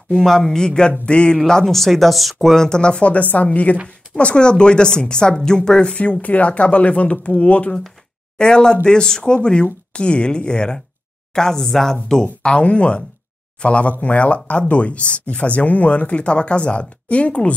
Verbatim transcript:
uma amiga dele, lá não sei das quantas, na foto dessa amiga, umas coisas doidas assim, que sabe, de um perfil que acaba levando pro outro. Ela descobriu que ele era casado há um ano. Falava com ela há dois. E fazia um ano que ele estava casado. Inclusive,